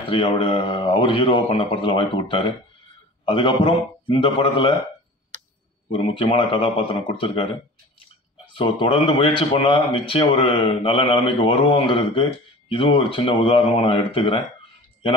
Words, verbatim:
அவரோட அவர் ஹீரோவா பண்ண படத்துல வாய்ப்பு கொடுத்தாரு. அதுக்கப்புறம் இந்த படத்துல ஒரு முக்கியமான கதாபாத்திரம் கொடுத்துருக்காரு. ஸோ தொடர்ந்து முயற்சி பண்ணா நிச்சயம் ஒரு நல்ல நிலைமைக்கு வருவோங்கிறதுக்கு இதுவும் ஒரு சின்ன உதாரணமா நான் எடுத்துக்கிறேன்.